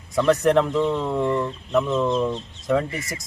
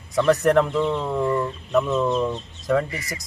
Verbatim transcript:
ಸಮಸ್ಯೆ ನಮ್ಮದು ನಮ್ಮದು ಸೆವೆಂಟಿ ಸಿಕ್ಸ್